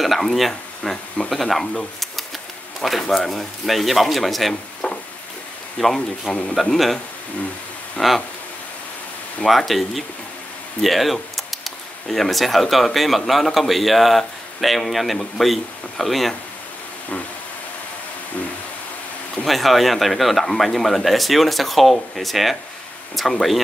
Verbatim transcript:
rất là đậm nha, nè mực rất là đậm luôn, quá tuyệt vời mọi người. Đây với bóng cho bạn xem, với bóng còn đỉnh nữa, ừ. Đó. Quá trời viết dễ luôn. Bây giờ mình sẽ thử coi cái mực nó nó có bị đen không nha. Này mực bi, thử nha. Ừ. Ừ. Cũng hơi hơi nha, tại vì cái độ đậm mà nhưng mà là để xíu nó sẽ khô thì sẽ không bị nha.